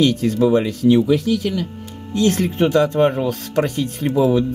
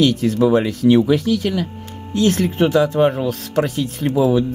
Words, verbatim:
Эти сбывались неукоснительно. Если кто-то отваживался спросить слепого